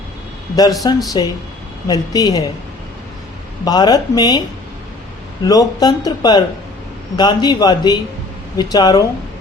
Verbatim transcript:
दर्शन से मिलती है। भारत में लोकतंत्र पर गांधीवादी विचारों